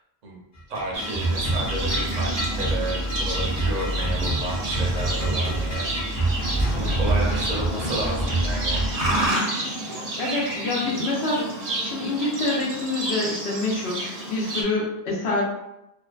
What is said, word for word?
Imm, tarihi eserleri, güzellikleri, buraları görmeye, buradan bir şeyler öğrenmeye kolaylaştırılması lazım yani. Evet, ya biz mesela şimdi İngiltere'deki müze işte meşhur bir sürü eser